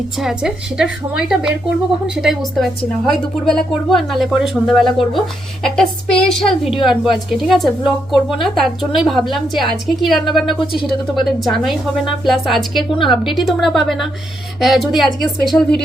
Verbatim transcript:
ইচ্ছা আছে, সেটার সময়টা বের করব কখন সেটাই বুঝতে পারছি না। হয় দুপুরবেলা করব আর নালে পরে সন্ধ্যাবেলা করব। একটা স্পেশাল ভিডিও আনবো আজকে, ঠিক আছে? ব্লগ করব না, তার জন্যই ভাবলাম যে আজকে কি রান্না বান্না করছি সেটা তো তোমাদের জানাই হবে না, প্লাস আজকে কোনো আপডেটই তোমরা পাবে না যদি আজকে স্পেশাল ভিডিও